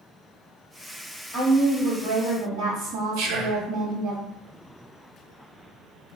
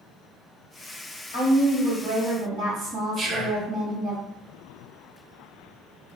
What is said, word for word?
I knew you were greater than that small sphere of men who never